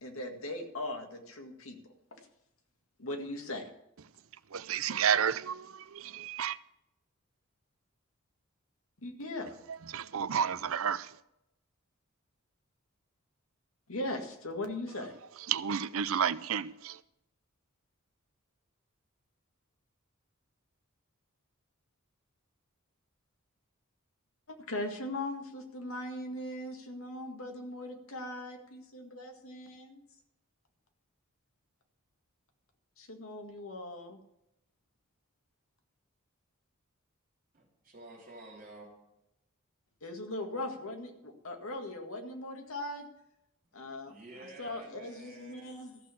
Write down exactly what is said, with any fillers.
and that they are the true people. What do you say? Was they scattered? Yes. To the four corners of the earth. Yes. So what do you say? So who's the Israelite king? Okay, shalom, Sister Lioness. Shalom, Brother Mordecai. Peace and blessings. Shalom, you all. Shalom, shalom, y'all. It was a little rough, wasn't it? Uh, earlier, wasn't it, Mordecai? Uh, yeah. I saw Ezra's in there.